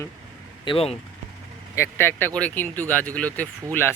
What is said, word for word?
এবং একটা একটা করে কিন্তু গাছগুলোতে ফুল আসে।